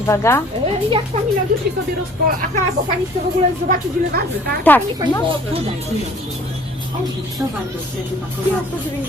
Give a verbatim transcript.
Waga? E, jak pani nauczy sobie rozpo... Aha, bo pani chce w ogóle zobaczyć, ile waży, tak? Tak. Pani no, podaj. Towar do strefy pakowania.